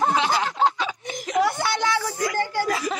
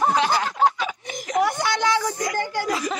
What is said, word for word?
O, sala ako, tinay ka na.